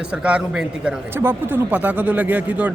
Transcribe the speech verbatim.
ਸਰਕਾਰ ਨੂੰ ਬੇਨਤੀ ਕਰਾਂਗੇ। ਅੱਛਾ ਬਾਪੂ, ਤੁਹਾਨੂੰ ਪਤਾ ਕਦੋਂ ਲੱਗਿਆ ਕਿ